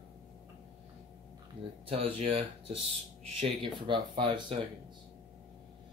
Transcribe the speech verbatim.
And it tells you to shake it for about five seconds.